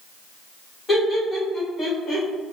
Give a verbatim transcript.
(no speech)